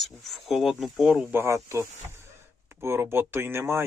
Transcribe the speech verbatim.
в холодну пору багато роботи і немає.